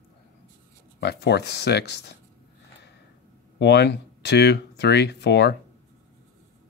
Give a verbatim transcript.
my fourth sixth. One, two, three, four.